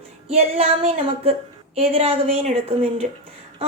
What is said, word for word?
எல்லாமே நமக்கு எதிராகவே நடக்கும் என்று.